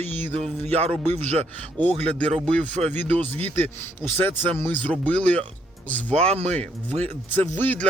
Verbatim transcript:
І я робив вже огляди, робив відеозвіти. Усе це ми зробили з вами. Ви, це ви для